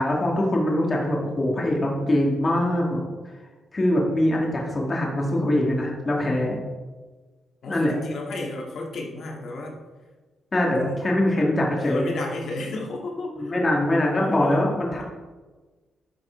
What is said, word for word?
แล้วพอทุกคนมันรู้จักแบบโอ้โหพระเอกเราเก่งมากคือแบบมีอาณาจักรส่งทหารมาสู้กับพระเอกเลยนะแล้วแพ้อ๋อนั่นแหละจริงๆแล้วพระเอกเขาเขาเก่งมากแต่ว่าน่าแต่แค่ไม่มีใครรู้จักเฉยแต่มันไม่ดังเฉยๆ ไม่นานไม่นานก็บอกแล้วว่ามัน